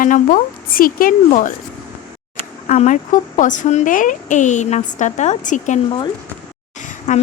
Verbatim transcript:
বানাবো চিকেন বল। আমার খুব পছন্দের এই নাস্তাটা চিকেন বল।